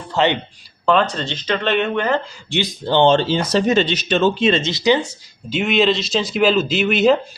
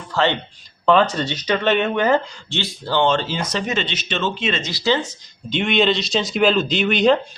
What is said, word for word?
five पांच register लगे हुए हैं जिस और इन सभी रजिस्टरों की रेजिस्टेंस दी हुई है, रेजिस्टेंस की वैल्यू दी हुई है